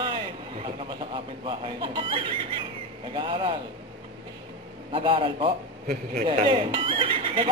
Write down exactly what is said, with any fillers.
Ay, ano naman sa kapitbahay niyo? Nag-aaral. Nag-aaral po? Hindi.